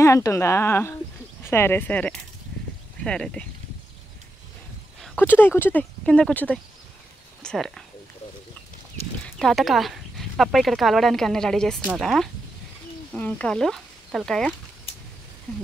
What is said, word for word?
అంటుందా? సరే సరే సరే అయితే కూర్చుతాయి కూర్చుతాయి కింద కూర్చుతాయి. సరే తాత కా పప్ప ఇక్కడ కాలవడానికి అన్నీ రెడీ చేస్తున్నారా? కాలు తలకాయ